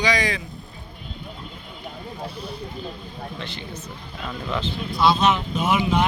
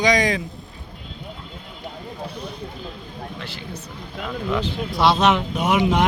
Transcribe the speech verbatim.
গায়েন বেশি গেছে ধর না